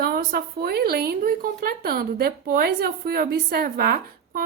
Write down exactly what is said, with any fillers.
Então, eu só fui lendo e completando. Depois, eu fui observar qual